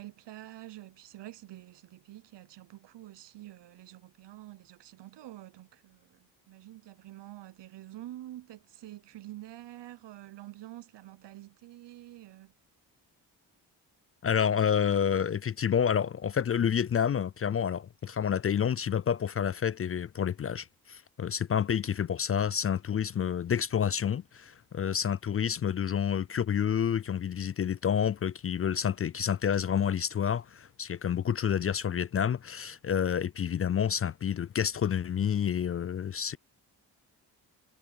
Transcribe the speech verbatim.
belles plages. Et puis c'est vrai que c'est des, c'est des pays qui attirent beaucoup aussi euh, les Européens, les Occidentaux. euh, Donc euh, j'imagine qu'il y a vraiment euh, des raisons. Peut-être c'est culinaire, euh, l'ambiance, la mentalité. euh. Alors, euh, effectivement, alors en fait, le, le Vietnam, clairement, alors contrairement à la Thaïlande, tu y vas pas pour faire la fête et pour les plages. Euh, c'est pas un pays qui est fait pour ça. C'est un tourisme d'exploration. Euh, c'est un tourisme de gens euh, curieux, qui ont envie de visiter des temples, qui veulent s'inté- qui s'intéressent vraiment à l'histoire, parce qu'il y a quand même beaucoup de choses à dire sur le Vietnam. Euh, et puis évidemment, c'est un pays de gastronomie et euh, c'est